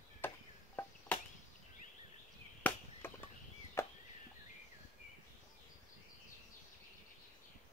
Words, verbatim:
(no speech)